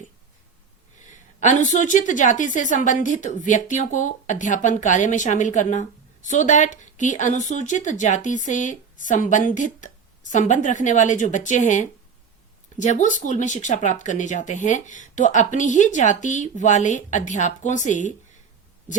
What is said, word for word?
अनुसूचित जाति से संबंधित व्यक्तियों को अध्यापन कार्य में शामिल करना, सो दैट कि अनुसूचित जाति से संबंधित संबंध रखने वाले जो बच्चे हैं, जब वो स्कूल में शिक्षा प्राप्त करने जाते हैं तो अपनी ही जाति वाले अध्यापकों से